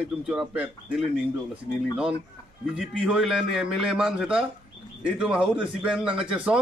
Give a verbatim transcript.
Itum Chorapet, Dilining, Sinilinon, B G P Hoyland, M L A Man, Zeta, Itum Hau, the Siben Nangacheson.